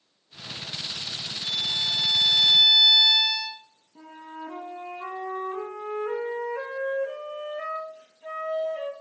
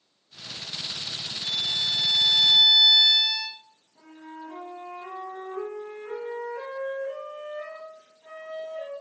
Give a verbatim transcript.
(no speech)